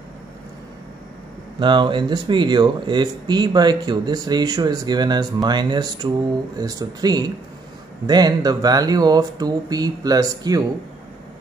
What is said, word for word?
Now in this video, if P by Q, this ratio is given as minus two is to three, then the value of two P plus Q